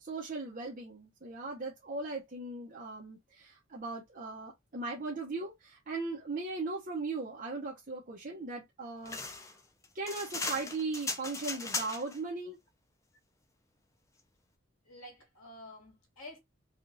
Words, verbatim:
social well-being. So yeah, that's all I think um, about uh, my point of view. And may I know from you, I want to ask you a question that uh, can a society function without money? Like um, I